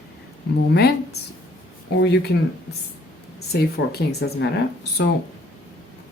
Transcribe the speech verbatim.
moment, or you can say four kings, doesn't matter. So